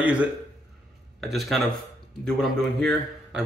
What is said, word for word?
use it. I just kind of do what I'm doing here. I